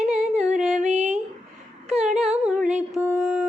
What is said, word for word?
எனதுறவே கடவுளை போ